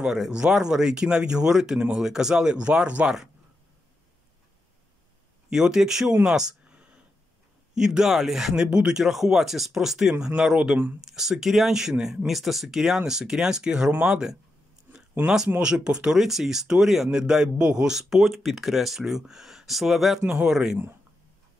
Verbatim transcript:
варвари, варвари, які навіть говорити не могли, казали вар-вар. І от якщо у нас і далі не будуть рахуватися з простим народом Сокирянщини, міста Сокиряни, Сокирянської громади, у нас може повторитися історія, не дай Бог Господь, підкреслюю, славетного Риму.